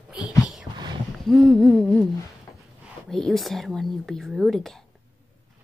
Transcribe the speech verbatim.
Maybe. Mm-hmm. Wait, you said when you be rude again.